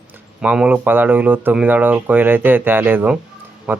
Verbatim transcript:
మామూలు పది అడుగులు తొమ్మిది అడుగులు కొయ్యలు అయితే తేలేదు.